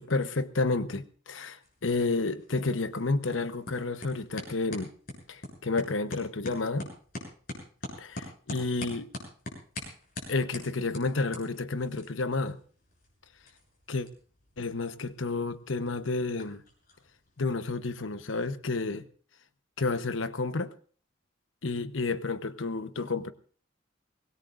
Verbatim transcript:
Perfectamente. Eh, te quería comentar algo, Carlos, ahorita que, que me acaba de entrar tu llamada. Y eh, que te quería comentar algo ahorita que me entró tu llamada. Que es más que todo tema de, de unos audífonos, ¿sabes? Que, que va a ser la compra. Y, y de pronto tú, tú compras.